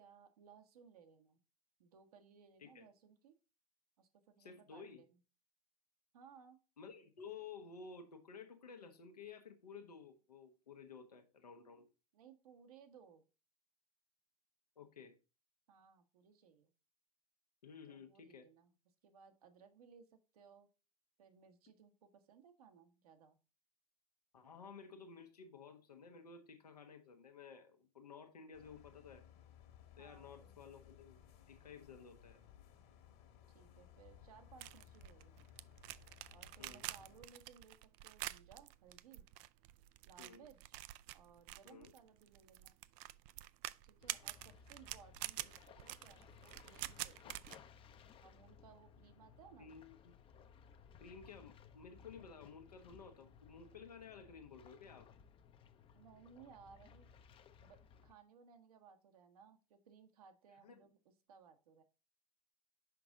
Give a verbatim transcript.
क्या, लहसुन ले लेना, दो कली ले लेना ठीक है। लहसुन की। उसको छोटा सिर्फ छोटा दो काट ही? लेना। हाँ। मतलब दो वो टुकड़े टुकड़े लहसुन के, या फिर पूरे दो, वो पूरे जो होता है राउंड राउंड? नहीं, पूरे दो। ओके। हाँ, पूरे चाहिए। हम्म तो हम्म वो ले ठीक है। लेना। उसके बाद अदरक भी ले सकते हो। फिर मिर्ची तुमको पसंद है खाना ज्यादा? हाँ हाँ, मेरे को तो मिर्ची बहुत पसंद है, मेरे को तो तीखा खाना ही पसंद है। मैं नॉर्थ इंडिया से, वो पता तो है। तो यार हाँ, नॉर्थ वालों को तो तीखा ही पसंद होता है। ठीक है, फिर चार पांच मिर्ची ले लेना। और फिर हम्म मसालों में फिर ले सकते हो जीरा, हल्दी, लाल हम्म मिर्च, और गरम हम्म मसाला भी ले लेना। ठीक है, और सबसे इम्पोर्टेंट चीज़ पता है क्या है? वो क्रीम ले लेना। अमूल का वो क्रीम आता है ना, क्रीम? क्रीम। क्रीम क्या? मेरे को नहीं पता, अमूल का थोड़ा ना होता। मुंह पे लगाने वाला क्रीम बोल रहे हो क्या आप? नहीं यार, अभी ब- खाने बनाने का बात हो रहा है ना, जो क्रीम खाते हैं हम खाने? लोग उसका बात हो रहा है।